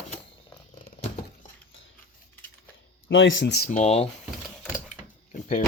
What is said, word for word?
Nice and small compared